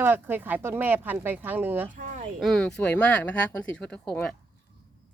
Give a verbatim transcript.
ว่าเคยขายต้นแม่พันธุ์ไปครั้งนึงนะใช่อืมสวยมากนะคะคนสีชุดตะคงอ่ะ